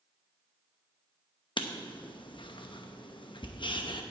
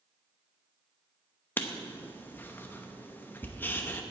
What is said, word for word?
(no speech)